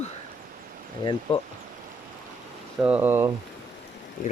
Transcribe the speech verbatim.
Ayan po. So